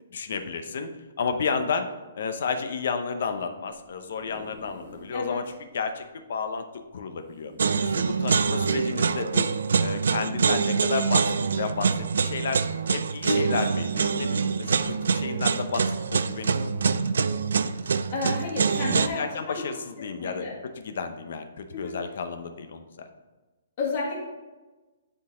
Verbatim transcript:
düşünebilirsin ama bir yandan, eee, sadece iyi yanları da anlatmaz, eee, zor yanları da anlatabilir. O zaman Evet. çünkü gerçek bir bağlantı kurulabiliyor. Siz bu tanışma sürecinizde, eee, kendinden ne kadar bahsettiği veya bahsettiği şeyler hep iyi şeyler miydi? Mesela kötü bir şeyinden de bahsettiği benim Eee, hayır, kendi kötü derken hayatımda başarısız diyeyim ya da kötü giden diyeyim yani kötü Hı bir hı. özellik anlamında değil onu düzelteyim. Özellik